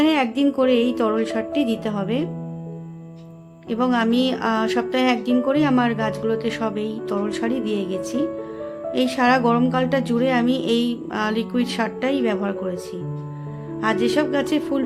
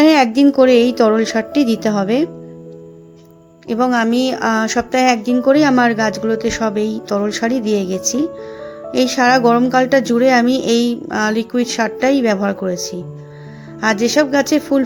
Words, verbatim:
এখানে একদিন করে এই তরল সারটি দিতে হবে এবং আমি সপ্তাহে একদিন করেই আমার গাছগুলোতে সব এই তরল সারই দিয়ে গেছি। এই সারা গরমকালটা জুড়ে আমি এই লিকুইড সারটাই ব্যবহার করেছি। আর যেসব গাছে ফুল